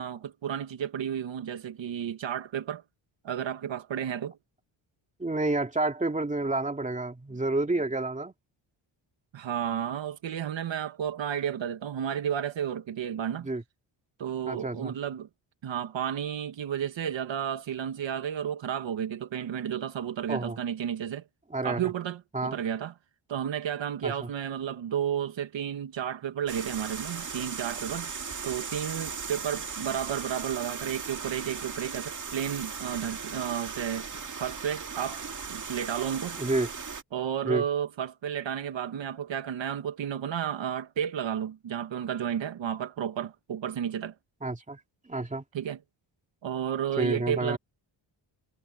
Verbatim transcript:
अ, कुछ पुरानी चीजें पड़ी हुई हों, जैसे कि चार्ट पेपर, अगर आपके पास पड़े हैं तो। नहीं यार, चार्ट पेपर तुम्हें लाना पड़ेगा। जरूरी है क्या लाना? हाँ, उसके लिए हमने, मैं आपको अपना आइडिया बता देता हूँ, हमारी दीवार ऐसे हो रखी थी एक बार ना। जी। तो अच्छा वो अच्छा। मतलब, हाँ, पानी की वजह से ज़्यादा सीलन सी आ गई और वो ख़राब हो गई थी, तो पेंट वेंट जो था सब उतर गया था ओहो। उसका, नीचे नीचे से अरे काफ़ी अरे। ऊपर तक हाँ। उतर गया था। तो हमने क्या काम किया अच्छा। उसमें, मतलब दो से तीन चार्ट पेपर लगे थे हमारे में, तीन चार्ट पेपर। तो तीन पेपर बराबर बराबर लगाकर, एक के ऊपर एक, एक के ऊपर एक, ऐसे प्लेन धरती अ, से फर्श पे आप लेटा लो उनको। जी और जी। फर्श पे लेटाने के बाद में आपको क्या करना है, उनको तीनों को ना टेप लगा लो जहाँ पे उनका जॉइंट है, वहां पर प्रॉपर ऊपर से नीचे तक। अच्छा अच्छा। ठीक है। और ये ठीक है टेप लगा, लगा